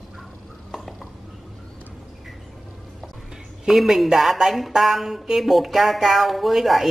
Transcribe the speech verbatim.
Khi mình đã đánh tan cái bột ca cao với lại